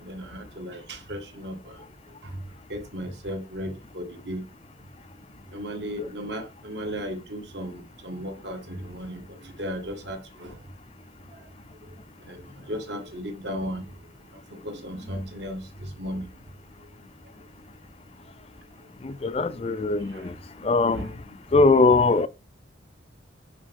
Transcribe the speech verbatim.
Then I had to like freshen up and get myself ready for the day. Normally, normal, normally I do some some workout in the morning, but today I just had to um, I just had to leave that one and focus on something else this morning. Okay, that's very very nice. Um, so